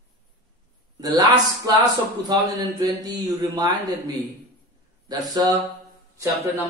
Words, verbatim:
The last class of two thousand twenty, you reminded me that, sir, chapter number